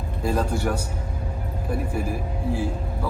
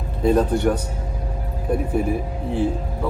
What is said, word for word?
el atacağız. Kaliteli, iyi.